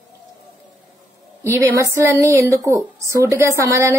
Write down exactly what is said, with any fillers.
ఈ విమర్శలన్నీ ఎందుకు? సూటిగా సమాధానం